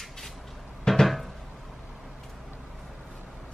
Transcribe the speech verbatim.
(no speech)